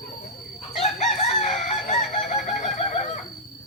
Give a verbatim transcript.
(no speech)